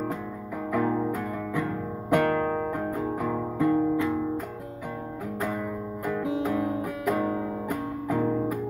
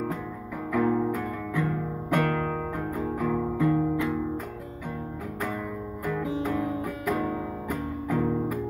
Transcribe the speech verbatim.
(no speech)